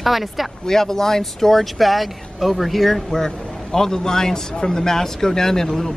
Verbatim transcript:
Oh, and a step. We have a line storage bag over here where all the lines from the mask go down in a little